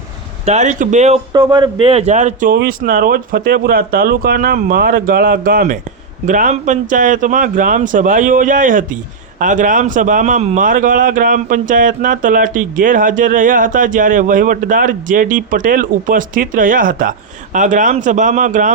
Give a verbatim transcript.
તારીખ બે ઓક્ટોબર બે હજાર ચોવીસના રોજ ફતેપુરા તાલુકાના મારગાળા ગામે ગ્રામ પંચાયતમાં ગ્રામસભા યોજાઈ હતી। આ ગ્રામસભામાં મારગાળા ગ્રામ પંચાયતના તલાટી ગેરહાજર રહ્યા હતા, જ્યારે વહીવટદાર જે ડી પટેલ ઉપસ્થિત રહ્યા હતા। આ ગ્રામસભામાં ગ્રામ